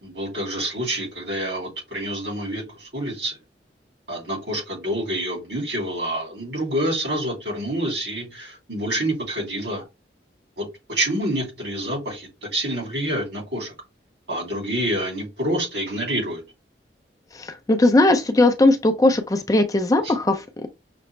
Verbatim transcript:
Был также случай, когда я вот принес домой ветку с улицы. Одна кошка долго ее обнюхивала, а другая сразу отвернулась и больше не подходила. Вот почему некоторые запахи так сильно влияют на кошек, а другие они просто игнорируют? Ну, ты знаешь, все дело в том, что у кошек восприятие запахов